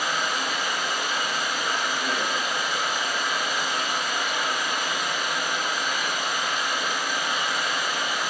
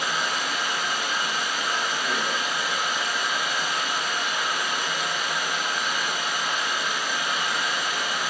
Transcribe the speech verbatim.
(no speech)